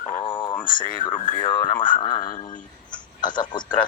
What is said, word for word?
ఓం శ్రీ గురుభ్యో నమః. అత పుత్ర